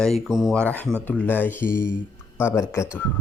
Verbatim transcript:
Assalamualaikum warahmatullahi wabarakatuh.